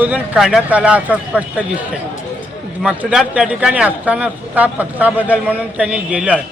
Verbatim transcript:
काढण्यात आला असं स्पष्ट दिसतंय। मतदार त्या ठिकाणी असताना सुद्धा पत्ता बदल म्हणून त्यांनी दिलं